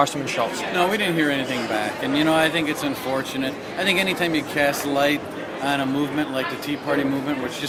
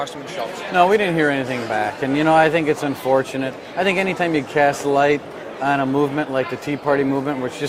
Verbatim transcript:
Congressman Schultz. No, we didn't hear anything back. And, you know, I think it's unfortunate. I think anytime you cast light on a movement like the Tea Party movement, which just